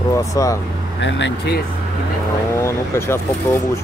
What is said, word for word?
Круассан. And cheese. О, ну-ка, сейчас попробую.